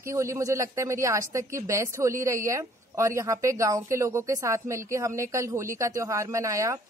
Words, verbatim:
की होली मुझे लगता है मेरी आज तक की बेस्ट होली रही है और यहाँ पे गांव के लोगों के साथ मिलके हमने कल होली का त्योहार मनाया।